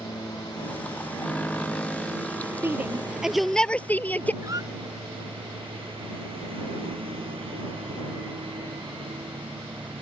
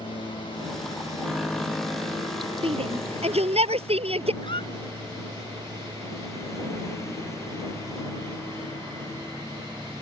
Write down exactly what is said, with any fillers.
And you'll never see me again.